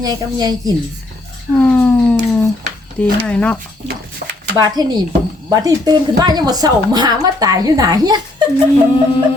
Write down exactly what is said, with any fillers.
ใหญ่กับใหญ่กินอืมดีให้เนาะบาดที่นี่บาดที่ตื่นขึ้นมายังบ่เศร้าหมามาตายอยู่หน้าเฮีย